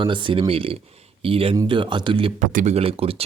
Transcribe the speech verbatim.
എന്ന സിനിമയിലെ ഈ രണ്ട് അതുല്യ പ്രതിഭകളെക്കുറിച്ച്